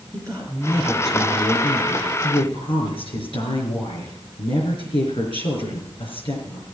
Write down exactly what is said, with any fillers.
He thought never to marry again. He had promised his dying wife never to give her children a stepmother.